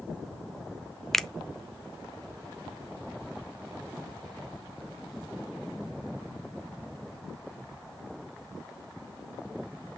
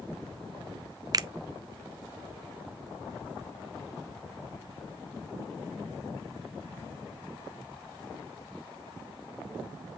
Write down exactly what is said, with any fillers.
(no speech)